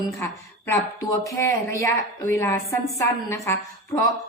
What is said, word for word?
ค่ะปรับตัวแค่ระยะเวลาสั้นๆนะคะเพราะ